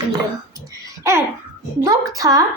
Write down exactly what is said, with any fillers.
diyor. Evet, nokta